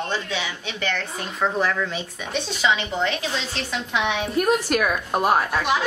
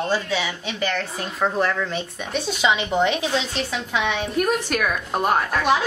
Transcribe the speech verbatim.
All of them embarrassing for whoever makes them. This is Shawnee Boy. He lives here sometimes. He lives here a lot, actually. A lot of